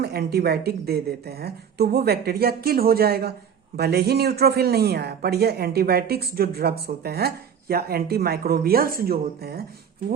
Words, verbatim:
antibiotic दे देते हैं तो वो बैक्टीरिया किल हो जाएगा, भले ही न्यूट्रोफिल नहीं आया, पर यह एंटीबायोटिक्स जो ड्रग्स होते हैं या एंटी माइक्रोबियल्स जो होते हैं वो